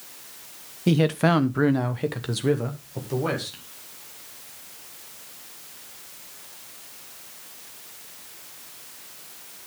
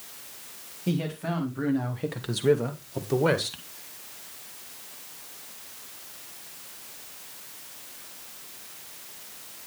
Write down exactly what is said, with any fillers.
He had found Brunau Hecata's river of the west.